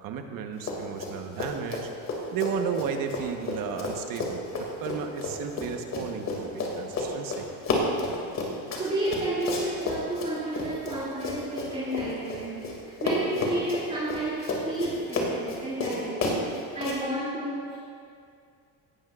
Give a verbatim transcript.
commitments, emotional damage. They wonder why they feel uh, unstable. Karma is simply responding to inconsistency. So these conditions also consider confidence different directions. Many students sometimes feel restless and like, I want to